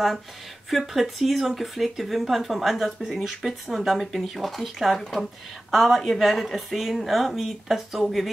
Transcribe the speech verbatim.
für präzise und gepflegte Wimpern vom Ansatz bis in die Spitzen und damit bin ich überhaupt nicht klargekommen. Aber ihr werdet es sehen, wie das so gewesen ist.